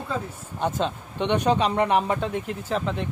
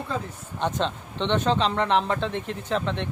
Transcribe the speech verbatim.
আচ্ছা, তো দর্শক আমরা নাম্বারটা দেখিয়ে দিচ্ছি আপনাদের।